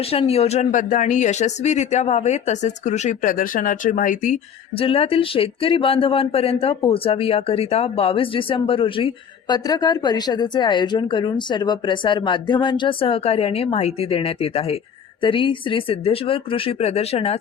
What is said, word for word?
प्रदर्शन नियोजनबद्ध आणि यशस्वीरित्या व्हावे तसेच कृषी प्रदर्शनाची माहिती जिल्ह्यातील शेतकरी बांधवांपर्यंत पोहोचावी याकरिता बावीस डिसेंबर रोजी पत्रकार परिषदेचे आयोजन करून सर्व प्रसार माध्यमांच्या सहकार्याने माहिती देण्यात येत आहे। तरी श्री सिद्धेश्वर कृषी प्रदर्शनात